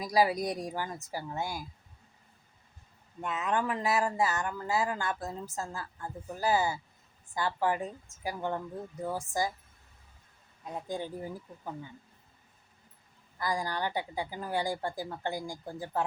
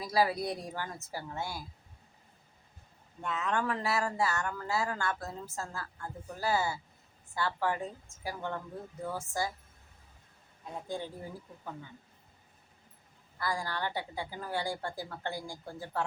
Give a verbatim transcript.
இன்னைக்கெலாம் வெளியேறிடுவான்னு வச்சுக்கோங்களேன். இந்த அரை மணி நேரம் இந்த அரை மணி நேரம் நாற்பது நிமிஷம்தான். அதுக்குள்ளே சாப்பாடு, சிக்கன் குழம்பு, தோசை எல்லாத்தையும் ரெடி பண்ணி குக் பண்ணாங்க. அதனால் டக்கு டக்குன்னு வேலையை பார்த்தேன். மக்களை இன்றைக்கி கொஞ்சம் பர